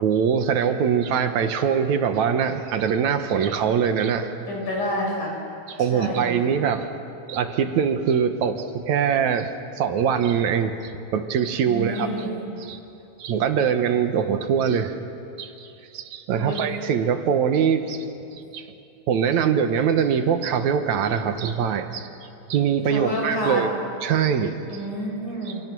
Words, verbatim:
โอ้แสดงว่าคุณฝ้ายไปช่วงที่แบบว่าน่าอาจจะเป็นหน้าฝนเขาเลยนะน่ะเป็นไปได้ค่ะของผใช่มไปนี่แบบอาทิตย์หนึ่งคือตกแค่สองวันเองแบบชิวอืๆเลยครับมผมก็เดินกันโอ้โหทั่วเลยแต่ถ้าไปสิงคโปร์นี่ผมแนะนำเดี๋ยวนี้มันจะมีพวกทราเวลการ์ดอะครับคุณฝ้ายมีประโยชน์ทราเวลมากเลยการ์ดใช่ อืม